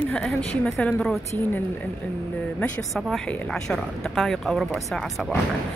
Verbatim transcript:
أهم شيء مثلا روتين المشي الصباحي العشر دقائق أو ربع ساعة صباحا.